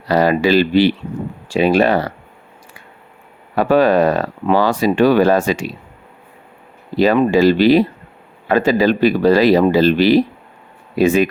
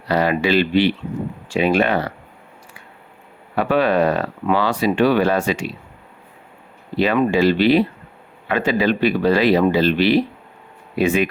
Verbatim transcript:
Del we சரிங்களா. அப்போ mass into velocity M del we, அடுத்த டெல் பிக்கு பதிலாக M del we is equal